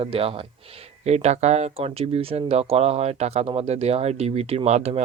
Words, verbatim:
দেওয়া হয়। এই টাকা কন্ট্রিবিউশন দেওয়া করা হয়, টাকা তোমাদের দেওয়া হয় ডিবিটির মাধ্যমে।